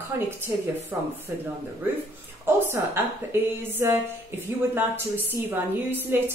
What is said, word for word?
connectivity from Fiddle on the Roof. Also up is uh, if you would like to receive our newsletter